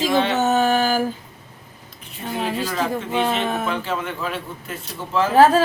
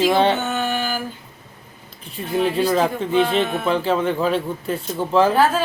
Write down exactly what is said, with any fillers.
গোপাল কিছুদিনের জন্য রাখতে দিয়েছে। গোপালকে আমাদের ঘরে ঘুরতে এসেছে। গোপাল